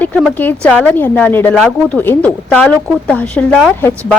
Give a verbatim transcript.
ಕಾರ್ಯಕ್ರಮಕ್ಕೆ ಚಾಲನೆಯನ್ನ ನೀಡಲಾಗುವುದು ಎಂದು ತಾಲೂಕು ತಹಶೀಲ್ದಾರ್ ಎಚ್